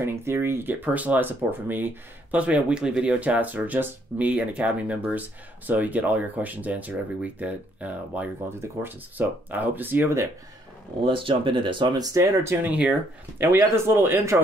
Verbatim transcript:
Training Theory. You get personalized support from me. Plus we have weekly video chats that are just me and Academy members, so you get all your questions answered every week that uh, while you're going through the courses. So I hope to see you over there. Let's jump into this. So I'm in standard tuning here, and we have this little intro